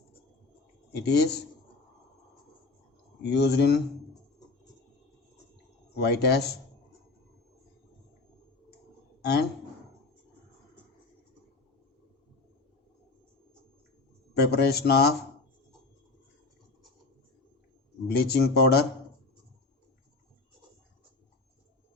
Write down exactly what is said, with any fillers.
It is used in white ash and preparation of bleaching powder